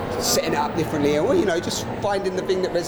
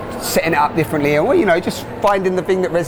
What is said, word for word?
setting it up differently, or, you know, just finding the thing that resonates.